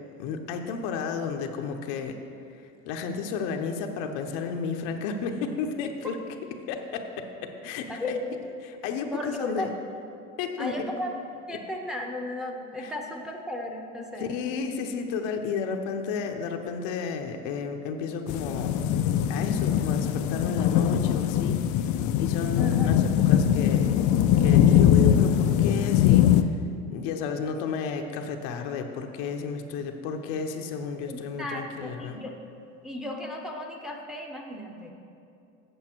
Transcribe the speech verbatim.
hay temporadas donde como que la gente se organiza para pensar en mí, francamente, porque hay, hay épocas donde... Hay épocas que sientes nada, no, no, no, está súper chévere, no sé. Sí, sí, sí, total, y de repente, de repente eh, empiezo como a eso, como a despertarme en la noche o así, y son unas épocas que, que digo, pero ¿por qué si, ya sabes, no tomé café tarde? ¿Por qué si me estoy de, por qué si según yo estoy muy Exacto, tranquila, y ¿no? yo, y yo que no tomo ni café, imagínate.